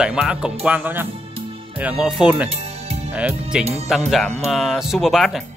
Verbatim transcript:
tẩy mã cổng quang các nhá. Đây là ngõ phôn này. Đấy, chỉnh tăng giảm uh, super bass này.